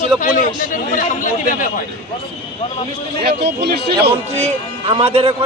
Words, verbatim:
ছিল পুলিশ, এত পুলিশ ছিল এমনকি আমাদের